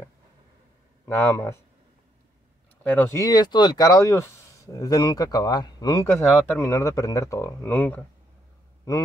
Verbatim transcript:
Nada más. Pero sí, esto del car audio es de nunca acabar. Nunca se va a terminar de aprender todo. Nunca.